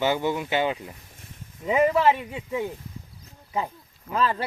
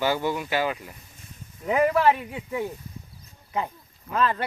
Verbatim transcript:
बाग बघून काय वाटलं? लय भारी दिसतंय. काय माझं